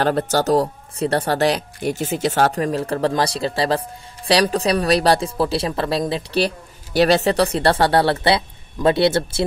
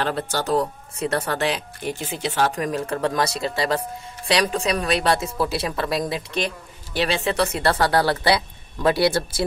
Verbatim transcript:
हमारा बच्चा तो सीधा साधा है, ये किसी के साथ में मिलकर बदमाशी करता है। बस सेम टू सेम वही बात इस पोटेशियम परमैंगनेट की। ये वैसे तो सीधा साधा लगता है, बट ये जब